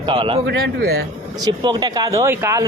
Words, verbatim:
కావాలా? చిప్పు ఒకటే కాదు, ఈ కాలు